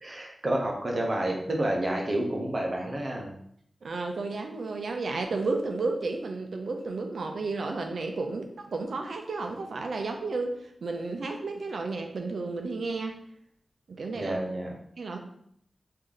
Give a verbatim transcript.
Có học, có trả bài, tức là dạy, kiểu, cũng bài bản đó ha. Ờ, cô giáo cô giáo dạy từng bước, từng bước chỉ mình từng bước, từng bước một, cái gì loại hình này cũng nó cũng khó hát chứ hổng có phải là giống như mình hát mấy cái loại nhạc bình thường mình hay nghe, kiểu này là Yeah, yeah. cái loại